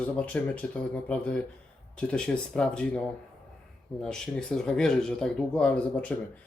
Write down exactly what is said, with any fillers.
Zobaczymy, czy to naprawdę, czy to się sprawdzi. No, aż się nie chce trochę wierzyć, że tak długo, ale zobaczymy.